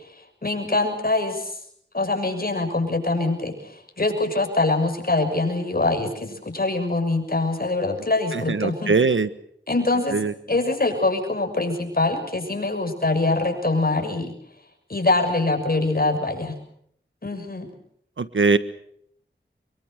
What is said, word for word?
Me encanta, es, o sea, me llena completamente. Yo escucho hasta la música de piano y digo: "Ay, es que se escucha bien bonita", o sea, de verdad la disfruto. Okey, Entonces, okey, okey. ese es el hobby como principal que sí me gustaría retomar y y darle la prioridad, vaya. Ujú. Okey.